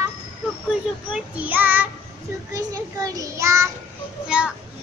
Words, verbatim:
Syukur-syukur dia, syukur-syukur dia.